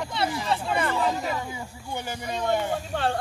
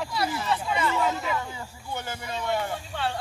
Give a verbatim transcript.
Goal, let me know.